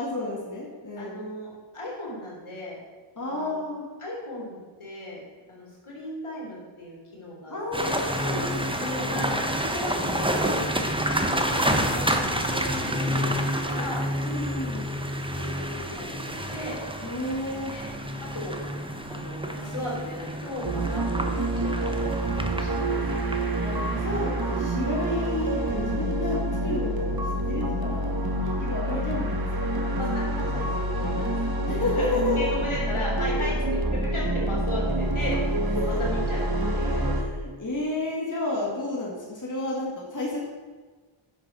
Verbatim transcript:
そうですね。うん。あの、iPhone なんで、あの、ああ。iPhone って、あの、スクリーンタイムっていう機能があっああ。て、それがから、入ってて、へえ。で、あと、あの、パスワードでないとまたアプリが起動されない。ああ、そうなんですね。知らないで、自分で作ることを知ってるから、結構当たりじゃないですか。全くまさにその通りなんですよ。英語が出たら、はいはいってぴょぴょぴょってパスワード入れて、また見ちゃうっていう。ええ、じゃあどうなんですか？それはなんか対策